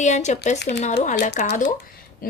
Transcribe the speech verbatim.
అని చెప్పేస్తున్నారు. అలా కాదు,